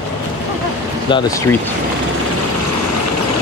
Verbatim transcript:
It's not a street.